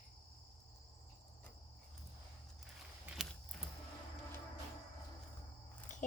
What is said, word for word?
โอเค